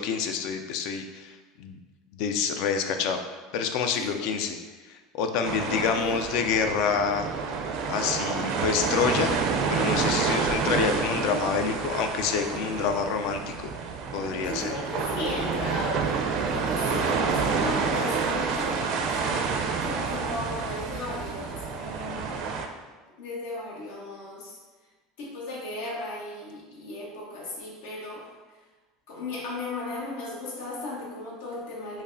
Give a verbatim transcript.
quince, estoy, estoy re descachado, pero es como siglo quince. O también digamos de guerra así, pues Troya, no sé si eso entraría como un drama bélico, aunque sea como un drama romántico, podría ser. Desde varios tipos de guerra y, y épocas, sí, pero con mi- a mi hermana nos gusta bastante como todo el tema